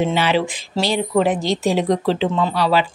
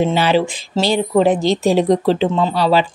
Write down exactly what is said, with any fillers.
ఉన్నారు. మీరు కూడా జీ తెలుగు కుటుంబం అవార్డు